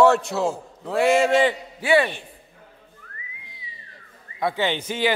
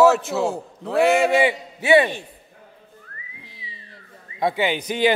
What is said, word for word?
ocho, nueve, diez. Ok, siguiente.